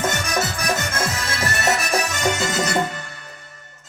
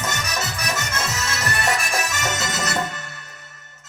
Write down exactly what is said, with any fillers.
(no speech)